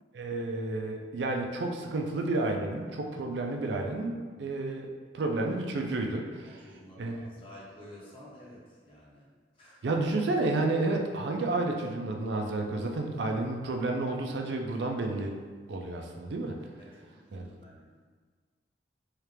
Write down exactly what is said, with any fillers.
Eee, yani çok sıkıntılı bir ailenin, çok problemli bir ailenin, eee, problemli bir çocuğuydu. Eee Ya düşünsene yani evet hangi aile çocuğunun adına Azrail koyar? Zaten ailenin problemli olduğu sadece buradan belli oluyor aslında değil mi? Evet.